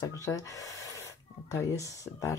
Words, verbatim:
Także to jest bardzo